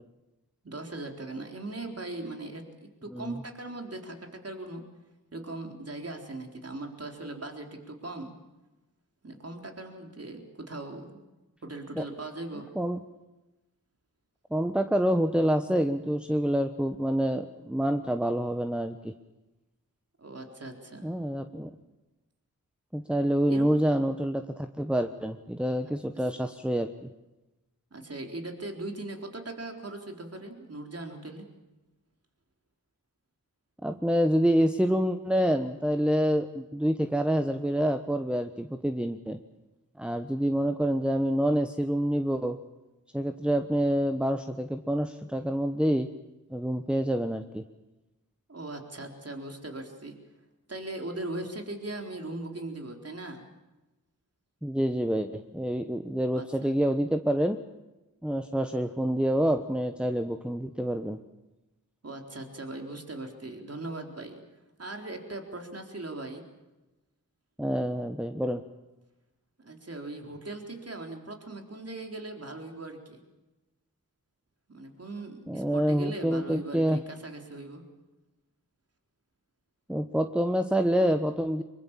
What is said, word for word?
দশ হাজার টাকা না, এমনি ভাই মানে এত- একটু কম হুম। টাকার মধ্যে থাকা টাকার কোনো এরকম জায়গা আছে নাকি? তা আমার তো আসলে বাজেট একটু কম, মানে কম টাকার মধ্যে কোথাও হোটেল টোটেল ক- পাওয়া যাইব? কম কম টাকারও হোটেল আছে, কিন্তু সেগুলার খুব মানে মানটা ভালো হবে না আর কি। ও আচ্ছা আচ্ছা। হ্যাঁ, আপনি চাইলে ওই এরকম, নূরজাহান হোটেলটাতে থাকতে পারেন, এটা কিছুটা সাশ্রয়ী আর কি। আচ্ছা এটাতে দুই দিনে কত টাকা খরচ হইতে পারে নূরজাহান হোটেলে? আপনি যদি এসি রুম নেন তাহলে দুই থেকে আড়াই হাজার করে পড়বে আর কি প্রতিদিনে। আর যদি মনে করেন যে আমি নন এসি রুম নিব, সেক্ষেত্রে আপনি বারোশো থেকে পনেরোশো টাকার মধ্যেই রুম পেয়ে যাবেন আর কি। ও আচ্ছা আচ্ছা, বুঝতে পারছি। তাইলে ওদের ওয়েবসাইটে গিয়ে আমি রুম বুকিং দিব, তাই না? জি জি ভাই, এই ও আচ্ছা। ওয়েবসাইটে গিয়েও দিতে পারেন। আহ, সরাসরি ফোন দিয়েও আপনি চাইলে বুকিং দিতে পারবেন। ও আচ্ছা আচ্ছা ভাই, বুঝতে পারছি, ধন্যবাদ ভাই। আর একটা প্রশ্ন ছিল ভাই। হ্যাঁ ভাই বলেন। আচ্ছা ওই হোটেল থেকে মানে প্রথমে কোন জায়গায় গেলে ভালো হইব আর কি? মানে কোন স্পটে আহ, গেলে হোটেল ভালো হইব থেকে আর কি, কাছাকাছি হইব? প্রথমে চাইলে প্রথম